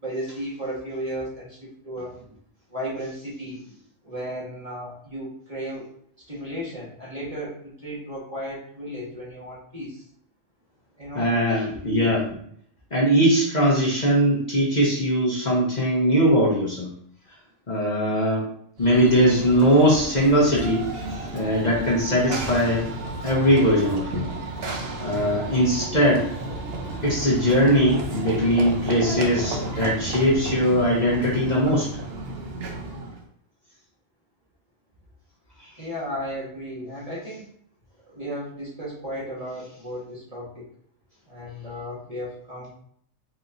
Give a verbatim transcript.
by the sea for a few years, then shift to a vibrant city when uh, you crave stimulation, and later retreat to a quiet village when you want peace. You know, And yeah, and each transition teaches you something new about yourself. Uh, Maybe there's no single city uh, that can satisfy every version of you. Uh, instead, it's a journey between places that shapes your identity the most. yeah, I agree, and I think we have discussed quite a lot about this topic, and uh, we have come